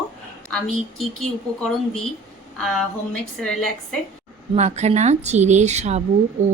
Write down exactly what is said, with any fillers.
আমি কি কি উপকরণ দিই হোমমেড সেরেল্যাক্সে। মাখানা, চিড়ে, সাবু ও